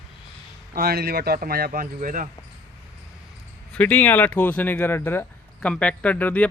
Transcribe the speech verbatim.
ਆਣ ਲਈ ਵਾ ਟੱਟ ਮਜ਼ਾ ਬਣ ਜੂਗਾ ਇਹਦਾ। ਫਿਟਿੰਗ ਵਾਲਾ ਠੋਸ ਨੇ ਗਰਡਰ, ਕੰਪੈਕਟ ਅਡਰ ਦੀ